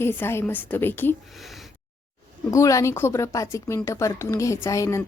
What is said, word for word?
घ्यायचं आहे मस्तपैकी. गूळ आणि खोबरं पाच एक मिनटं परतून घ्यायचं आहे. नंतर